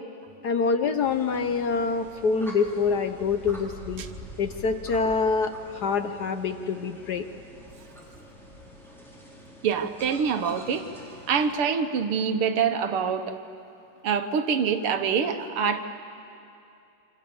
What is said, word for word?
I'm always on my uh, phone before I go to the sleep. It's such a hard habit to be break. Yeah, tell me about it. I'm trying to be better about uh, putting it away at